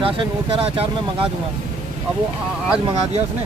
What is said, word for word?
Ration वो कह रहा अचार में मंगा दूंगा, अब वो आज मंगा दिया उसने।